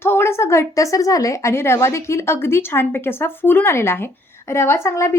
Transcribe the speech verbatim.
थोडंसं घट्टसर झालंय आणि रवा देखील अगदी छानपैकी असा फुलून आलेला आहे. रवा चांगला